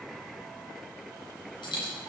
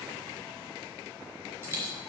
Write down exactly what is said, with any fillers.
(no speech)